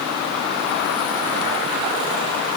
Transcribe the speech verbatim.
(no speech)